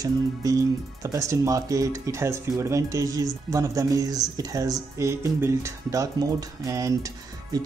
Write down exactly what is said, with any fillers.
being the best in market. It has few advantages. One of them is it has a inbuilt dark mode, and it